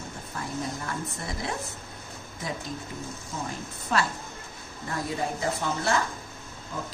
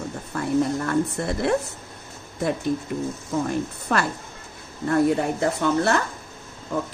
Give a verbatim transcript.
So the final answer is thirty-two point five. Now you write the formula. Okay.